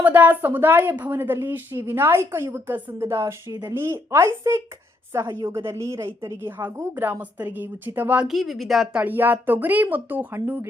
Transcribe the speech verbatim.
ಸಮುದಾಯ ಭವನದಲ್ಲಿ ಶ್ರೀ ವಿನಾಯಕ ಯುವಕ ಸಂಘದ ಆಶ್ರಯದಲ್ಲಿ ಐಸೆಕ್ ಸಹಯೋಗದಲ್ಲಿ ರೈತರಿಗೆ ಹಾಗೂ ಗ್ರಾಮಸ್ಥರಿಗೆ ಉಚಿತವಾಗಿ ವಿವಿಧ ತಳಿಯ ತೊಗರಿ ಮತ್ತು ಹಣ್ಣು